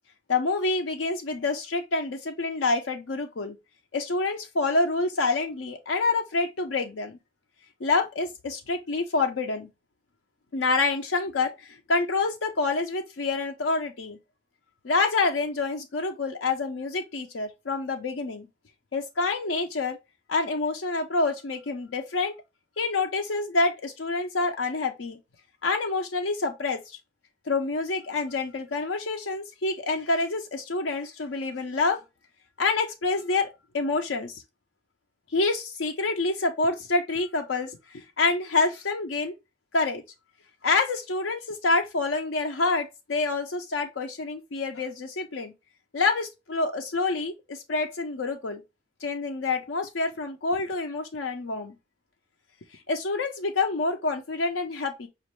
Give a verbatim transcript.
The movie begins with the strict and disciplined life at Gurukul. Students follow rules silently and are afraid to break them. Love is strictly forbidden. Narayan Shankar controls the college with fear and authority. Raja then joins Gurukul as a music teacher from the beginning. His kind nature and emotional approach make him different. He notices that students are unhappy and emotionally suppressed. Through music and gentle conversations, he encourages students to believe in love and express their emotions. He secretly supports the tree couples and helps them gain courage. As students start following their hearts, they also start questioning fear based discipline. Love is plo- slowly spreads in Gurukul, changing the atmosphere from cold to emotional and warm. Students become more confident and happy.